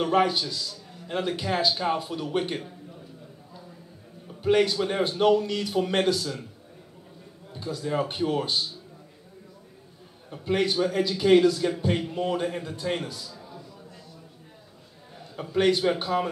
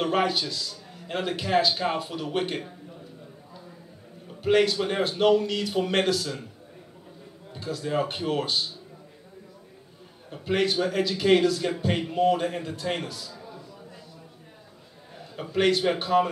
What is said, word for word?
the righteous and not the cash cow for the wicked. A place where there is no need for medicine because there are cures. A place where educators get paid more than entertainers. A place where common